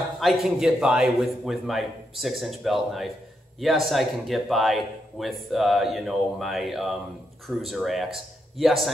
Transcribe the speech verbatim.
I can get by with, with my six inch belt knife. Yes, I can get by with, uh, you know, my um, cruiser axe. Yes,